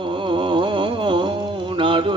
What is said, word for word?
নাড়ু